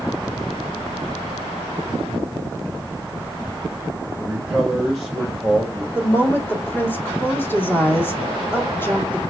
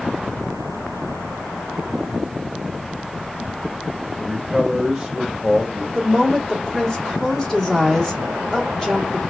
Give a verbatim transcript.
Three colors were called. At the moment the prince closed his eyes, up jumped the